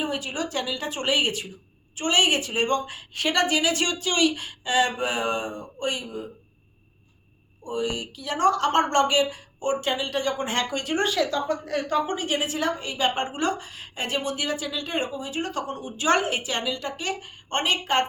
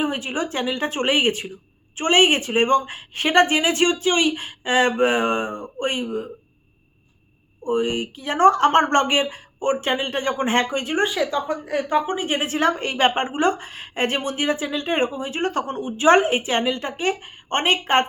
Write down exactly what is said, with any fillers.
হয়েছিল চ্যানেলটা চলেই গেছিলো চলেই গেছিলো এবং সেটা জেনেছি হচ্ছে ওই ওই ওই কী জানো আমার ব্লগের ওর চ্যানেলটা যখন হ্যাক হয়েছিল সে তখন তখনই জেনেছিলাম এই ব্যাপারগুলো যে মন্দিরা চ্যানেলটা এরকম হয়েছিল। তখন উজ্জ্বল এই চ্যানেলটাকে অনেক কাজ